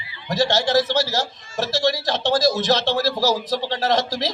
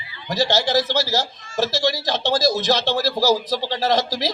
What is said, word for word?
म्हणजे काय करायचं माहिती का, प्रत्येक वहिनीच्या हातामध्ये उजव्या हातामध्ये फुगा उंच पकडणारा आहात तुम्ही.